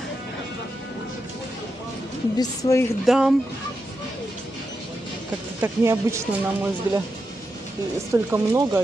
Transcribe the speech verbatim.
Без своих дам. Как-то так необычно, на мой взгляд. Столько много.